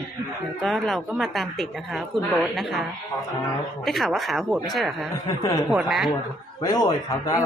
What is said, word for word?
แล้วก็เราก็มาตามติดนะคะคุณโบ๊ทนะคะได้ข่าวว่าขาโหดไม่ใช่เหรอคะโหดไหมไม่โหดครับ